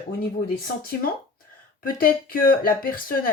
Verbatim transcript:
au niveau des sentiments. Peut-être que la personne